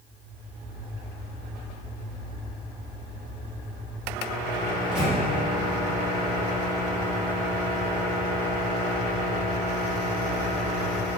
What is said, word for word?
(no speech)